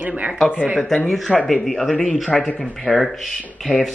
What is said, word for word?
in America. Okay, so. But then you tried, babe, the other day you tried to compare K F C